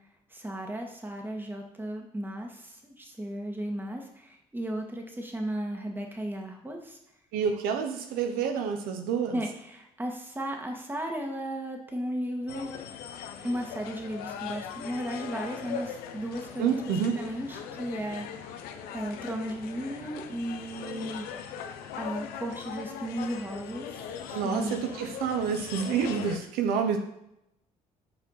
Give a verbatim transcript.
Sarah, Sarah J. Maas, Sarah J. Maas, e outra que se chama Rebecca Yarros. E o que elas escreveram, essas duas? É, a, Sa a Sarah, ela tem um livro, uma série de livros, na verdade várias, né, mas duas coisas uhum. especificamente, que é, é Trono de Vinho e a Corte dos Espinhos e Rosas. Nossa, tu que fala esses livros? Que nome